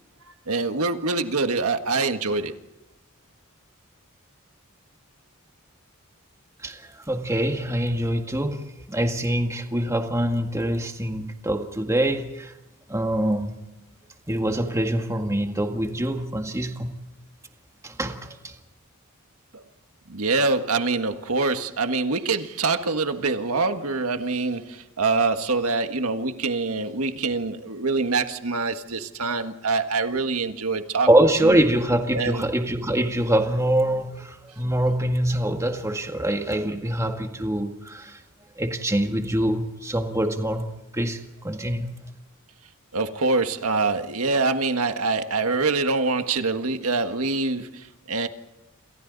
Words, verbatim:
and we're really good. I, I enjoyed it. Okay, I enjoy too. I think we have an interesting talk today. Um, it was a pleasure for me to talk with you, Francisco. Yeah, I mean, of course. I mean, we could talk a little bit longer. I mean, uh, so that you know we can we can really maximize this time. I, I really enjoyed Oh, talking to sure. If you, you have, if you, and ha- if you, ha- if you have more, more opinions about that, for sure, I, I will be happy to exchange with you some words more. Please continue. of course, uh, yeah. I mean, I, I, I really don't want you to leave, uh, leave and